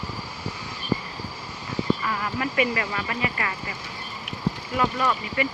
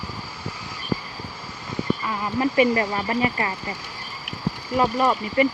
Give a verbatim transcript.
อ่ามันเป็นแบบว่าบรรยากาศแบบรอบๆนี่เป็น